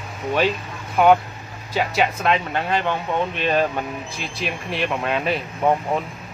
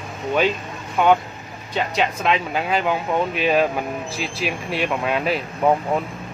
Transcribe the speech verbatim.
buổi thọt chạ chạ sài mình đang hay bong ôn vì mình chia chiên kia bảo màn đi bom ôn